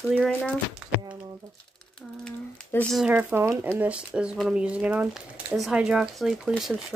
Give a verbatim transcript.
right now. Yeah, I'm on the uh, this is her phone, and this is what I'm using it on. This is Hydroxyl. Please subscribe.